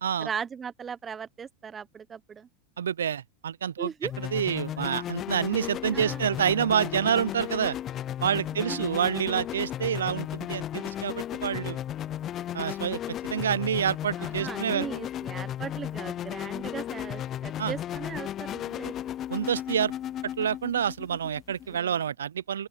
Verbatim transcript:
ఆ! రాజమాతలా ప్రవర్తిస్తారా అప్పటికప్పుడు? అబ్బెబ్బే! మనకంత ఓపికెక్కడిది. మా అంత అన్నీ సిద్ధం చేసుకొని ఎళ్తా. అయినా మాకు జనాలుంటారు కదా! వాళ్ళకి తెలుసు. వాళ్ళిలా చేస్తే ఇలా ఉంటుంది అని తెలుసు కాబట్టి వాళ్ళు ఆహ్, స్వ ఖచ్చితంగా అన్ని ఏర్పాట్లు ఆహా! చేసుకునే అన్నీ వెళ్తారు. ఏర్పాట్లు గా గ్రాండ్‌గా సే సెట్ ఆ! చేసుకొనే ఎళ్తారు ఇప్పుడైతే. ముందస్తు ఏర్పాట్లు లేకుండా అసలు మనం ఎక్కడికి వెళ్ళమనమాట. అన్ని పనులు